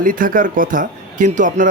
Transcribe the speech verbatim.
খালি থাকার কথা, কিন্তু আপনারা